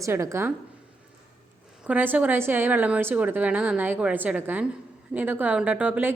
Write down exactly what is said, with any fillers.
കുഴച്ചെടുക്കാം. കുറേശ്ശെ കുറേശ്ശെയായി വെള്ളം ഒഴിച്ച് കൊടുത്ത് വേണം നന്നായി കുഴച്ചെടുക്കാൻ. ഇനി ഇത് കൗണ്ടർ ടോപ്പിലേക്ക്